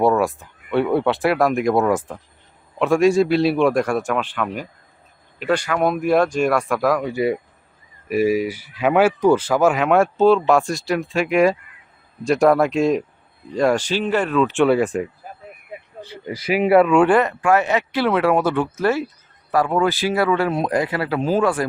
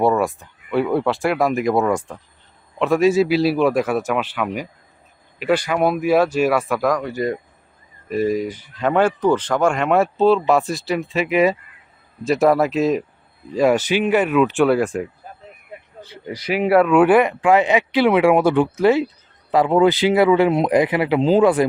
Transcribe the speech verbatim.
বড় রাস্তা, ওই ওই পাশ থেকে ডান দিকে বড় রাস্তা। অর্থাৎ এই যে বিল্ডিংগুলো দেখা যাচ্ছে আমার সামনে, এটা সামন্দিয়া যে রাস্তাটা, ওই যে হেমায়েতপুর, সাভার হেমায়েতপুর বাস স্ট্যান্ড থেকে যেটা নাকি সিংগার রুট চলে গেছে, সিংগার রোডে প্রায় এক কিলোমিটার মতো ঢুকলেই তারপর ওই সিংগার রোডের এখানে একটা মোড় আছে,